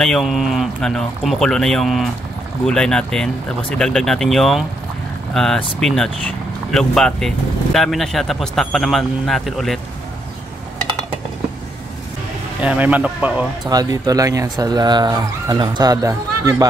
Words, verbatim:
Yung ano, kumukulo na yung gulay natin. Tapos idagdag natin yung uh, spinach, logbate. Dami na siya, tapos takpan naman natin ulit. Yan, may manok pa oh. Saka dito lang yan sa la, ano, sada, yung ba